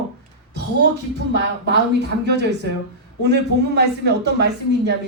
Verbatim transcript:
더 깊은 마, 마음이 담겨져 있어요. 오늘 본문 말씀에 어떤 말씀이 있냐면